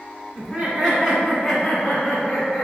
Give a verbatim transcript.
(no speech)